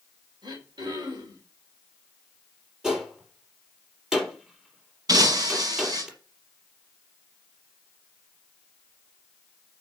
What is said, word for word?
(no speech)